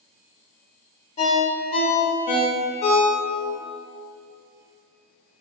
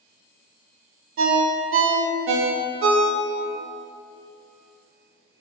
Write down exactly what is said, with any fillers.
(no speech)